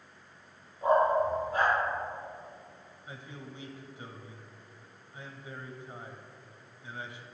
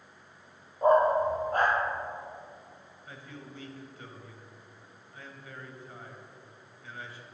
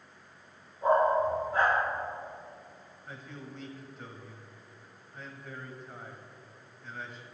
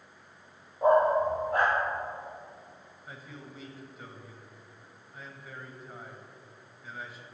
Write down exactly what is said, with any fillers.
I feel weak, Toby. I am very tired, and I should